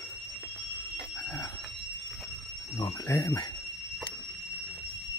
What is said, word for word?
Non leme.